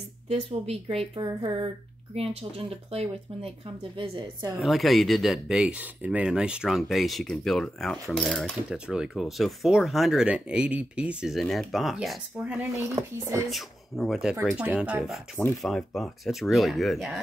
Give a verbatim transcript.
This will be great for her grandchildren to play with when they come to visit. So I like how you did that base. It made a nice strong base you can build out from there. I think that's really cool. So four hundred eighty pieces in that box. Yes, four hundred eighty pieces. I wonder what that breaks down to. For twenty-five bucks. That's really yeah, good. Yeah.